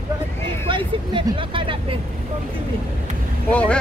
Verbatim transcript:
Why is it look at that? Come to me. Oh,